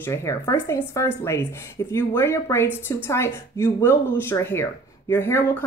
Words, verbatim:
your hair. First things first, ladies, if you wear your braids too tight, you will lose your hair. Your hair will come